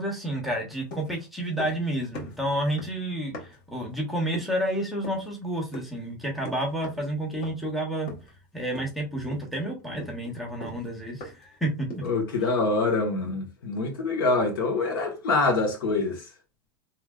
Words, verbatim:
assim, cara, de competitividade mesmo. Então a gente, o- de começo era esse os nossos gostos, assim, o que acabava fazendo com que a gente jogava é, mais tempo junto. Até meu pai também entrava na onda às vezes. Ô, que da hora, mano. Muito legal. Então era animado as coisas.